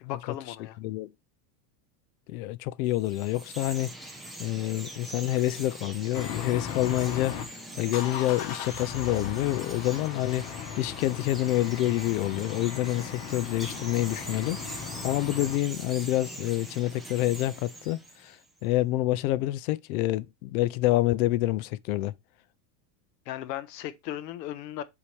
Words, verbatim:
Bir Çok bakalım ona ya. teşekkür ederim. Ya, çok iyi olur ya. Yoksa hani e, insanın hevesi de kalmıyor. Hevesi kalmayınca e, gelince iş yapasın da olmuyor. O zaman hani iş kendi kendini öldürüyor gibi oluyor. O yüzden hani sektör değiştirmeyi düşünüyordum. Ama bu dediğin hani biraz e, içime tekrar heyecan kattı. Eğer bunu başarabilirsek e, belki devam edebilirim bu sektörde. Yani ben sektörünün önünün